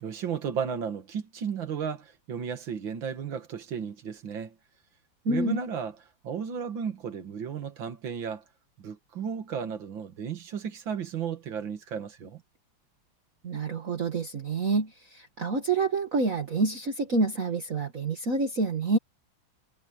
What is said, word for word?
吉本バナナのキッチンなどが読みやすい現代文学として人気ですね。ウェブうん。なら青空文庫で無料の短編やブックウォーカーなどの電子書籍サービスも手軽に使えますよ。なるほどですね。青空文庫や電子書籍のサービスは便利そうですよね。